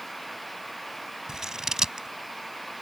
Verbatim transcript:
(no speech)